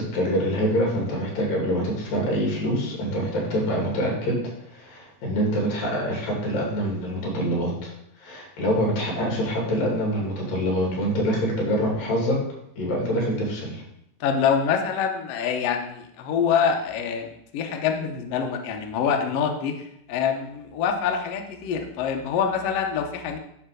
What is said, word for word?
كده غير الهجرة، فانت محتاج قبل ما تدفع اي فلوس انت محتاج تبقى متأكد ان انت بتحقق الحد الادنى من المتطلبات. لو ما بتحققش الحد الادنى من المتطلبات وانت داخل تجرب حظك يبقى انت داخل تفشل. طب لو مثلا آه، يعني هو آه، في حاجات بالنسبة له م- يعني ما هو النقط دي آم، واقف على حاجات كتير. طيب هو مثلا لو في حاجات